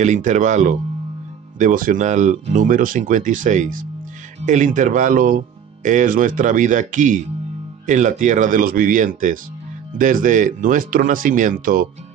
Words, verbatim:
El intervalo devocional número cincuenta y seis. El intervalo es nuestra vida aquí, en la tierra de los vivientes, desde nuestro nacimiento